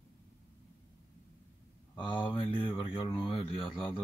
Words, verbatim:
Amen, liebe perché non vedi,